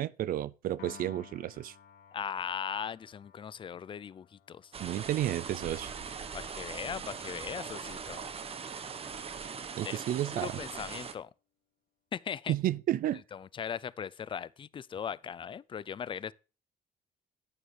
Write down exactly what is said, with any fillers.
pero, pero pues sí es Úrsula, socio. Ah, yo soy muy conocedor de dibujitos. Muy inteligente, socio. Para que vea, para que vea, socito. Es que sí lo sabe. Pensamiento. Listo, muchas gracias por este ratico, estuvo bacano, ¿eh? Pero yo me regreso.